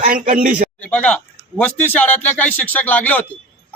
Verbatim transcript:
And condition. बघा, वस्ती शाळेतले काही शिक्षक लागले होते